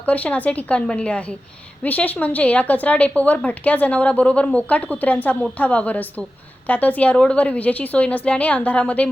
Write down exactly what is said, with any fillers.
आकर्षणाचे ठिकाण बनले आहे। विशेष म्हणजे या कचरा डेपोवर भटक्या जनावरांबरोबर मोकाट कुत्र्यांचा मोठा वावर असतो। त्यातच या रोडवर विजेची सोय नसल्याने अंधारामध्ये